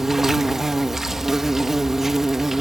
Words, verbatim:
(no speech)